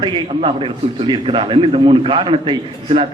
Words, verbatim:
அல்லாஹ்வுடைய ரசூல் சொல்லி இருக்கிறார். இந்த மூணு காரணத்தை